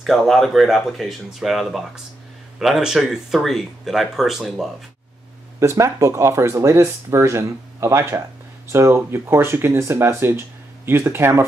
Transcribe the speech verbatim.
It's got a lot of great applications right out of the box, but I'm going to show you three that I personally love. This MacBook offers the latest version of iChat. So, of course, you can instant message, use the camera